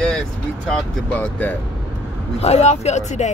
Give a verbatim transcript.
Yes, we talked about that. We How y'all feel today?